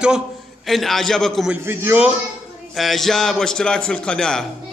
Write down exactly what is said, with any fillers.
إن أعجبكم الفيديو إعجاب واشتراك في القناة.